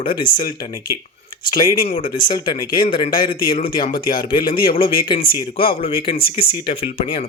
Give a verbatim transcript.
Result அன்னைக்கு ஸ்லைடிங்கோட result அன்னைக்கே இந்த ரெண்டாயிரத்தி எழுநூற்றி ஐம்பத்தி ஆறு பேர்லேருந்து எவ்வளோ வேகன்சி இருக்கோ அவ்வளோ வேகன்சிக்கு சீட்டை ஃபில் பண்ணி அனுப்பும்.